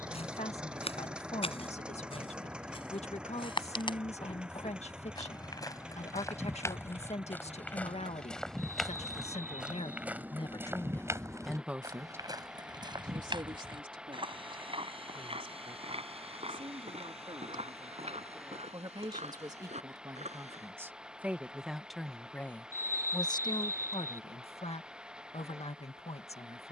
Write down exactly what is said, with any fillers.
fascinated by the forms it is arranging, which recalled scenes in French fiction, and architectural incentives to immorality, such as the simple American never dreamed of. And Beaufort? You say these things to her? He asked quickly. It seemed well played to have her for her patience was equaled by her confidence, faded without turning gray, was still parted in flat, overlapping points on her face.